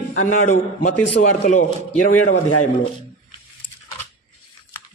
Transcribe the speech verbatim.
అన్నాడు మత్తయి సువార్తలో ఇరవై ఏడవ అధ్యాయంలో.